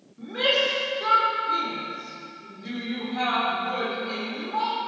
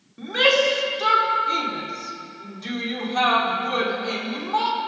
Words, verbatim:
mister Penis, do you have good aim?